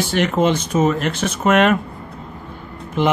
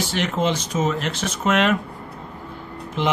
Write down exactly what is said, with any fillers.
is equals to x square